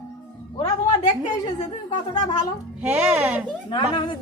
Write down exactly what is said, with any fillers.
ওরা তোমার দেখতে এসেছে, তুমি কতটা ভালো। হ্যাঁ, না না